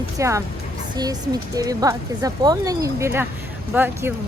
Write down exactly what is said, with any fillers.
Всі сміттєві баки заповнені, біля баків